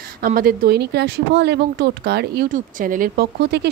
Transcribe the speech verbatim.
আমাদের দৈনিক রাশিফল এবং টোটকার ইউটিউব চ্যানেলের পক্ষ থেকে